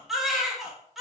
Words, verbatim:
(no speech)